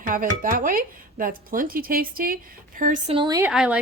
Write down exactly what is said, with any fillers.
have it that way. That's plenty tasty. Personally, I like